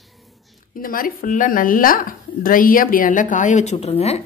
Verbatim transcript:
இந்த மாதிரி ஃபுல்லாக நல்லா ட்ரையாக அப்படி நல்லா காய வச்சு விட்ருங்க.